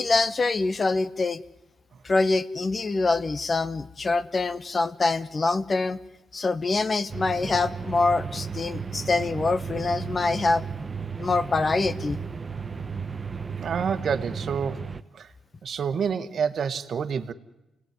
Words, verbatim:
Freelancer usually take project individually, some short term, sometimes long term. So B M S might have more steam, steady work, freelance might have more variety. Ah, got it. So, so meaning at a study